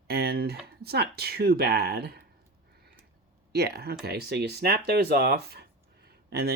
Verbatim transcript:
And it's not too bad. Yeah, okay, so you snap those off, and then